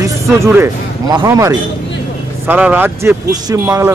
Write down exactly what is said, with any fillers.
বিশ্বজুড়ে মহামারী, সারা রাজ্যে পশ্চিমবাংলার